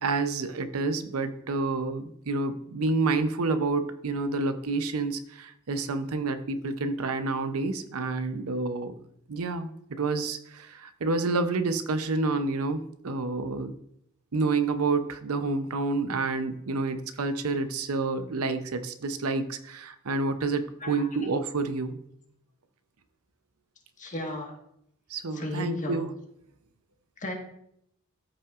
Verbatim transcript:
as it is, but uh, you know, being mindful about, you know, the locations is something that people can try nowadays. And uh, yeah, it was it was a lovely discussion on, you know, uh, knowing about the hometown and, you know, its culture, its uh, likes, its dislikes, and what is it going to offer you. Yeah, So same thank here. you. That